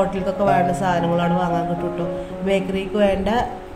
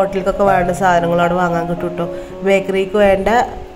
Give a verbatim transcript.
ഹോട്ടലിലേക്കൊക്കെ വേണ്ട സാധനങ്ങൾ അവിടെ വാങ്ങാൻ കിട്ടും കേട്ടോ. ബേക്കറിക്ക് വേണ്ട